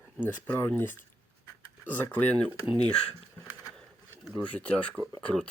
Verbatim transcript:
несправність, заклинив ніж. Дуже тяжко крутити.